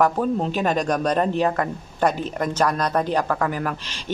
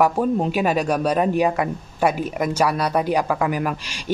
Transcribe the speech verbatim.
apapun, mungkin ada gambaran dia akan tadi rencana tadi apakah memang